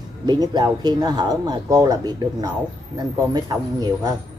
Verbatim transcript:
Bị nhức đầu khi nó hở mà cô là bị được nổ nên cô mới thông nhiều hơn.